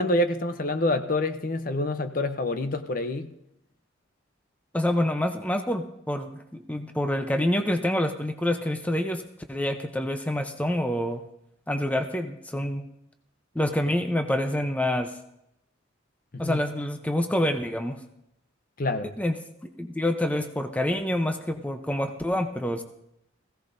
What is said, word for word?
Ya que estamos hablando de actores, ¿tienes algunos actores favoritos por ahí? O sea, bueno, más, más por, por, por el cariño que les tengo a las películas que he visto de ellos, diría que tal vez Emma Stone o Andrew Garfield son los que a mí me parecen más, o sea, Ujú. las- los que busco ver, digamos. Claro. Es- Digo, tal vez por cariño, más que por cómo actúan, pero